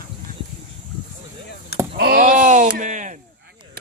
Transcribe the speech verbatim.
Oh, man.